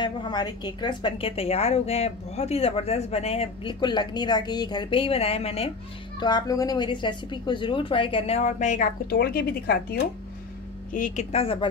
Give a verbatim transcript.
वो हमारे केक रस बनके तैयार हो गए हैं, बहुत ही ज़बरदस्त बने हैं, बिल्कुल लग नहीं रहा कि ये घर पे ही बनाए मैंने। तो आप लोगों ने मेरी इस रेसिपी को ज़रूर ट्राई करना है और मैं एक आपको तोड़ के भी दिखाती हूँ कि ये कितना ज़बरदस्त